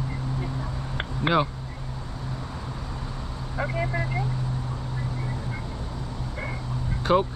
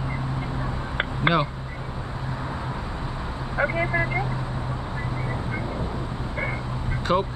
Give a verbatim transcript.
No. Okay for the drink? Coke.